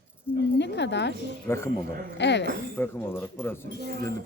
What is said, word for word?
Ne kadar? Rakım olarak. Evet. Rakım olarak burası üç yüz elli